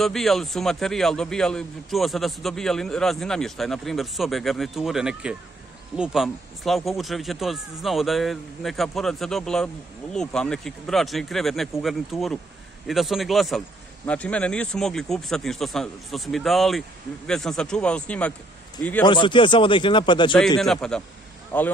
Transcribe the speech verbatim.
Dobijali su materijal, dobijali, čuo se da su dobijali razni namještaj, na primjer sobe, garniture, neke, lupam. Slavko Vučević je to znao da je neka porodica dobila, lupam, neki bračni krevet, neku garnituru i da su oni glasali. Znači, mene nisu mogli kupiti sa tim što, sam, što su mi dali, već sam sačuvao snimak i vjerovatno... Oni su htjeli samo da ih ne napada, čutite. Da ih ne napada.